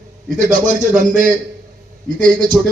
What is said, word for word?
इथे डबलचे धंदे, इथे इथे छोटे